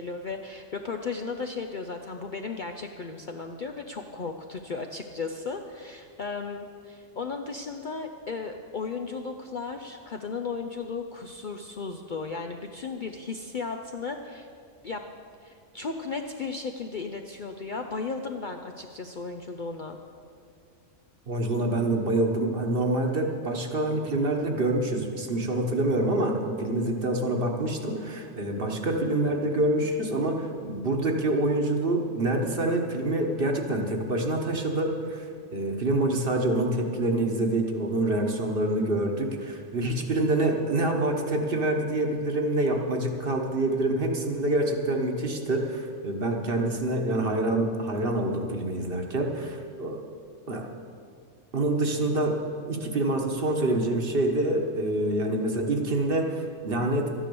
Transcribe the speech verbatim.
Ve röportajında da şey diyor zaten, bu benim gerçek gülümsemem diyor ve çok korkutucu açıkçası. Onun dışında oyunculuklar, kadının oyunculuğu kusursuzdu. Yani bütün bir hissiyatını ya çok net bir şekilde iletiyordu ya. Bayıldım ben açıkçası oyunculuğuna. Oyunculuğuna ben de bayıldım. Normalde başka hani filmlerde görmüşüz. İsmini şu an hatırlamıyorum ama film izledikten sonra bakmıştım. Ee, başka filmlerde görmüşüz ama buradaki oyunculuğu neredeyse hani filmi gerçekten tek başına taşıdı. Ee, film boyunca sadece onun tepkilerini izledik, onun reaksiyonlarını gördük. Ve hiçbirinde ne, ne abartı tepki verdi diyebilirim, ne yapmacık kaldı diyebilirim. Hepsinde de gerçekten müthişti. Ee, ben kendisine yani hayran, hayran oldum filmi izlerken. Onun dışında iki film arasında son söyleyebileceğim şey de e, yani mesela ilkinde lanet